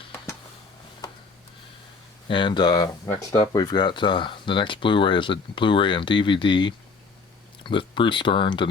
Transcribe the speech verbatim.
And uh, next up, we've got uh, the next Blu-ray is a Blu-ray and D V D with Bruce Dern.